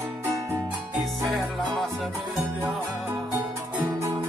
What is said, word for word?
y ser la más bella.